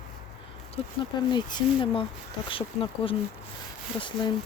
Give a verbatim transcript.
Тут, напевно, і цін нема, так, щоб на кожну рослинку.